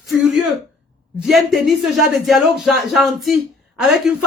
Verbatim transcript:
furieux, viennent tenir ce genre de dialogue gentil avec une femme